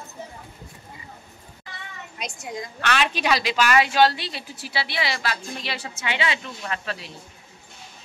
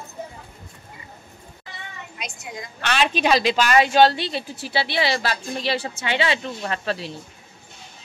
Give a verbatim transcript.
আর কি ঢালবে? পায়ে জল দিক, একটু ছিটা দিয়ে বাথরুমে গিয়ে ওইসব ছাইরা একটু হাত পা ধুয়ে নি।